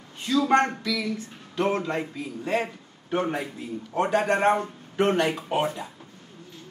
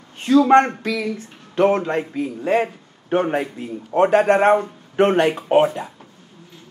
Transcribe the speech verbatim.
Human beings don't like being led, don't like being ordered around, don't like order.